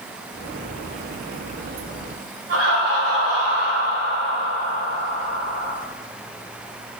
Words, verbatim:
(no speech)